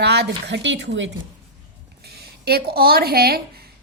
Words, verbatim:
अपराध घटित हुए थे। एक और है